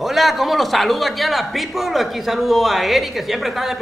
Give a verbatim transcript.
Hola, ¿cómo los saludo aquí a la people? Aquí saludo a Eric, que siempre está de